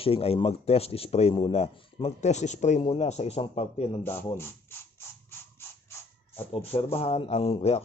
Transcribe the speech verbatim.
ay mag-test spray muna. Mag-test spray muna sa isang parte ng dahon. At obserbahan ang reaction